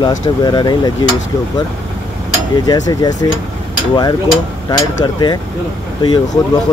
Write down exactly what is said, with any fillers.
Plastic वगैरह नहीं लगी हुई इसके ऊपर। ये जैसे जैसे वायर को टाइट करते हैं तो ये खुद ब खुद